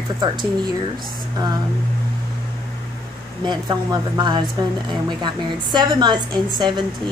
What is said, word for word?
for thirteen years. Um, met and fell in love with my husband, and we got married seven months and seventeen